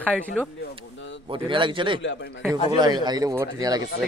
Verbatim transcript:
খাইছিলো বহুত ধুনীয়া লাগিছে দেই খাবলৈ আহিলে বহুত ধুনীয়া লাগিছে